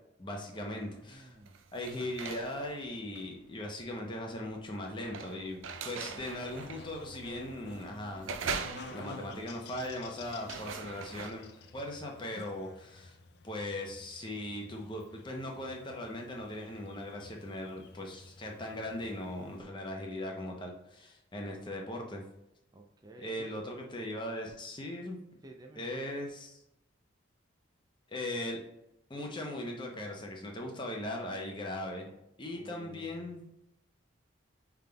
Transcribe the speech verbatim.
básicamente. Hay agilidad y, y básicamente vas a ser mucho más lento. Y pues en algún punto, si bien ajá, la matemática no falla, más a, por aceleración de fuerza, pero pues si tu golpe no conecta realmente no tiene ninguna gracia tener pues ser tan grande y no tener agilidad como tal en este deporte. Okay. El otro que te iba a decir sí, es eh, mucho movimiento de cadera, o sea que si no te gusta bailar, ahí grave. Y también